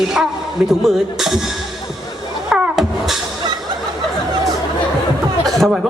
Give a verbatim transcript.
มีถุงมือถวายบัง